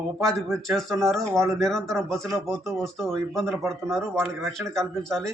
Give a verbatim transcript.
ఉపాధి చేస్తున్నారు. వాళ్ళు నిరంతరం బస్సులో పోతూ వస్తూ ఇబ్బందులు పడుతున్నారు. వాళ్ళకి రక్షణ కల్పించాలి.